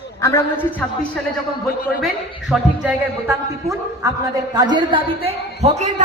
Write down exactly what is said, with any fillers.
আমরা বলছি ছাব্বিশ সালে যখন ভোট করবেন সঠিক জায়গায় বোতাম টিপুন, আপনাদের কাজের দাবিতে, হকের